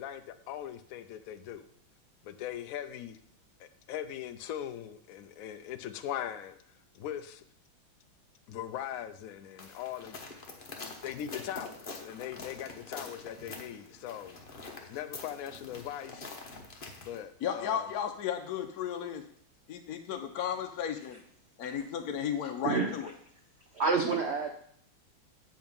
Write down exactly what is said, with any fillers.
That ain't the only thing that they do, but they heavy, heavy in tune and, and intertwined with Verizon and all the, they need the towers, and they, they got the towers that they need. So never financial advice, but y'all y'all y'all see how good Trill is. He he took a conversation and he took it and he went right yeah. to it. I just want to add.